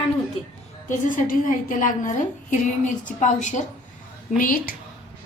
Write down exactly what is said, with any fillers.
छान होते. त्याच्यासाठी साहित्य लागणारं हिरवी मिरची पावशर, मीठ,